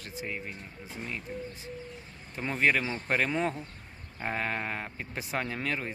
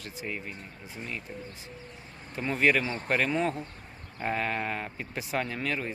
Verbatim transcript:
цієї війни, розумієте, друзі? Тому віримо в перемогу, підписання миру.